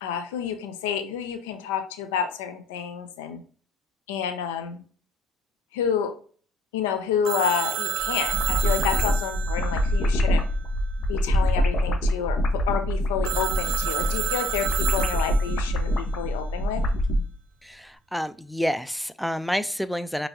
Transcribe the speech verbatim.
uh, who you can say who you can talk to about certain things, and and um, who you know who uh, you can't. I feel like that's also important, like who you shouldn't be telling everything to, or or be fully open to. Like, do you feel like there are people in your life that you shouldn't be fully open with? Um, yes, um, my siblings and